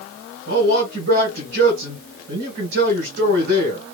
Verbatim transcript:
I'll walk you back to Judson, and you can tell your story there.